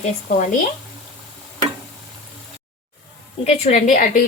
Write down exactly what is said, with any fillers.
వేసుకోవాలి. ఇంకా చూడండి అటు